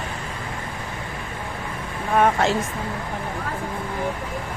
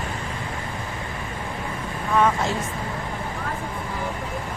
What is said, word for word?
Nakakainis naman.